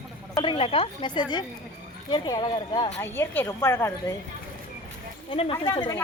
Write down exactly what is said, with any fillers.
சொல்கிறீங்களாக்கா message? இயற்கை அழகாக இருக்கா? இயற்கை ரொம்ப அழகாக இருக்குது. என்ன மெசேஜ் சொல்கிறீங்க?